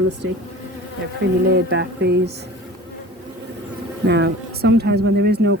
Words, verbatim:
Honesty, they're pretty laid back bees. Now sometimes when there is no